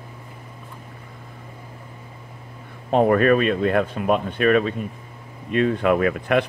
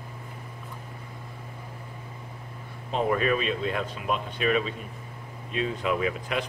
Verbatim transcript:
While we're here, we, we have some buttons here that we can use. Uh, we have a test